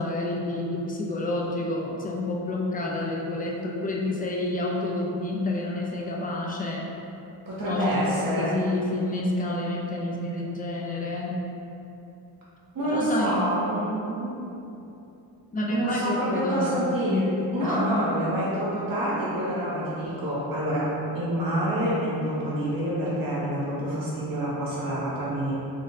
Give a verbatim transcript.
magari di di psicologico, sei un po' "bloccata" tra virgolette, oppure ti sei autoconvinta che non ne sei capace, Potrebbe no, poi essere. si si innescano dei meccanismi del genere. Non lo so, Scusami, mm, non è non mai so troppo proprio cosa dopo? dirti. No, no, non è mai troppo tardi. Poi però ti dico, allora, il mare è improponibile perché mi dà proprio fastidio l'acqua salata, mi